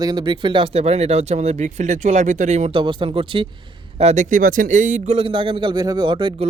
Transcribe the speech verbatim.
কিন্তু ব্রিকফিল্ডে আসতে পারেন। এটা হচ্ছে আমাদের ব্রিকফিল্ডের চুলার ভিতরে এই মুহূর্তে অবস্থান করছি। দেখতেই পাচ্ছেন এই ইটগুলো কিন্তু আগামীকাল বের হবে, অটো ইটগুলো।